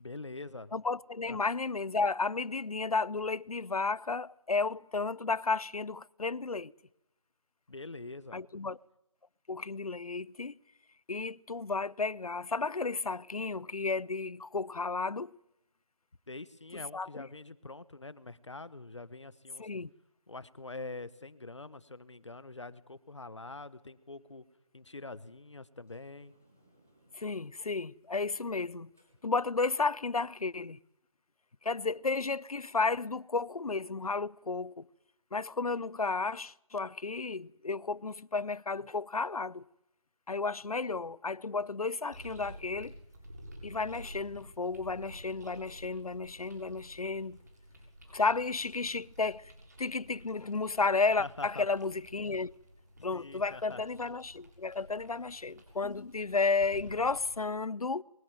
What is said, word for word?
Beleza. Não pode ser nem Tá. mais nem menos. A, a medidinha da- do leite de vaca é o tanto da caixinha do creme de leite. Beleza. Aí tu bota um pouquinho de leite e tu vai pegar. Sabe aquele saquinho que é de coco ralado? Sei sim, Tu é um que já sabe? vende pronto, né, no mercado. Já vem assim uns, Sim. eu acho que é cem gramas, se eu não me engano, já de coco ralado. Tem coco em tirazinhas também. Sim, sim, é isso mesmo. Tu bota dois saquinhos daquele. Quer dizer, tem gente que faz do coco mesmo, rala o coco. Mas como eu nunca acho aqui, eu compro no supermercado coco ralado. Aí eu acho melhor. Aí tu bota dois saquinhos daquele e vai mexendo no fogo, vai mexendo, vai mexendo, vai mexendo, vai mexendo. Sabe, chique-chique, tique-tique mussarela, aquela musiquinha. Pronto, tu Sim. vai cantando e vai mexendo. Tu vai cantando e vai mexendo. Quando tiver engrossando,